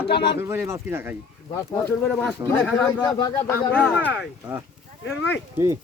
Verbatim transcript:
বছর ধরে মাছ কিনা খাই বছর ধরে মাছ কিনা খাই আমরা আমরা এর ভাই কি